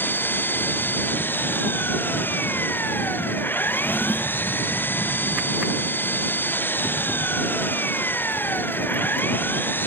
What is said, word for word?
(no speech)